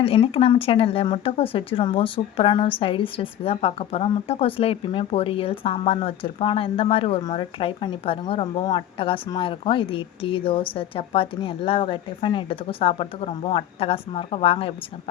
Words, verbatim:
இன்றைக்கி நம்ம சேனலில் முட்டைக்கோஸ் வச்சு ரொம்ப சூப்பரான ஒரு சைடிஷ் ரெசிபி தான் பார்க்க போகிறோம். முட்டைக்கோஸில் எப்பயுமே பொரியல் சாம்பார்னு வச்சுருப்போம். ஆனால் இந்த மாதிரி ஒரு முறை ட்ரை பண்ணி பாருங்கள், ரொம்பவும் அட்டகாசமாக இருக்கும். இது இட்லி, தோசை, சப்பாத்தின்னு எல்லா வகை டிஃபன் ஐட்டத்துக்கும் சாப்பிட்றதுக்கு ரொம்பவும் அட்டகாசமாக இருக்கும். வாங்க எப்படி